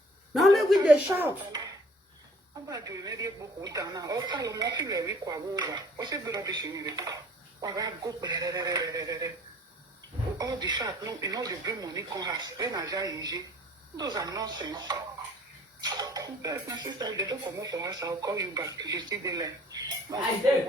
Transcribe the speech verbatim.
Now let with the shout. I'm going to do a book with Dana. I'll tell you what you require. What's it going to be? Or I go all the shout, no, in all the bring money can have spent as I easy. Those are nonsense. But my sister, if they don't come up for us, I'll call you back if you see the line. I did.